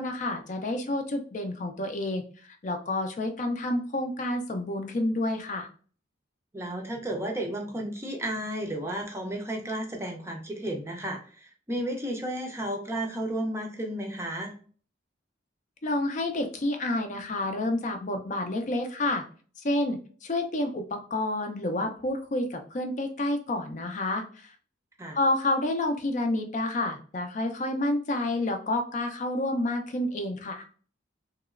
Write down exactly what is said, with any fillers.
นะคะจะได้โชว์จุดเด่นของตัวเองแล้วก็ช่วยกันทำโครงการสมบูรณ์ขึ้นด้วยค่ะ แล้วถ้าเกิดว่าเด็กบางคนขี้อายหรือว่าเขาไม่ค่อยกล้าแสดงความคิดเห็นนะคะมีวิธีช่วยให้เขากล้าเข้าร่วมมากขึ้นไหมคะลองให้เด็กขี้อายนะคะเริ่มจากบทบาทเล็กๆค่ะเช่นช่วยเตรียมอุปกรณ์หรือว่าพูดคุยกับเพื่อนใกล้ๆก่อนนะคะค่ะพอเขาได้ลองทีละนิดนะคะจะค่อยๆมั่นใจแล้วก็กล้าเข้าร่วมมากขึ้นเองค่ะ